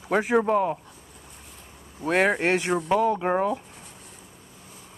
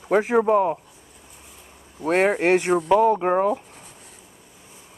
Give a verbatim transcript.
Where's your ball? Where is your ball, girl?